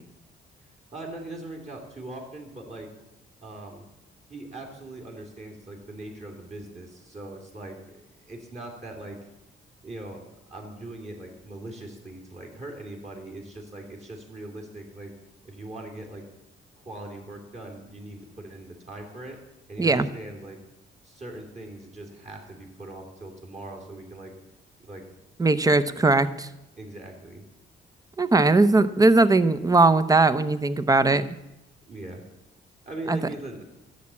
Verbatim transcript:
Uh, no, he doesn't reach out too often, but like, um, he absolutely understands like the nature of the business. So it's like, it's not that like, you know, I'm doing it like maliciously to like hurt anybody. It's just like, it's just realistic. Like if you want to get like quality work done, you need to put in the time for it. And you yeah. understand like certain things just have to be put off till tomorrow so we can like, like. Make sure it's correct. Exactly. Okay, there's no, there's nothing wrong with that when you think about it. Yeah, I mean, I th- the,